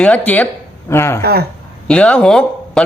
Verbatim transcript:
เหลือเจ็ดเหลือหก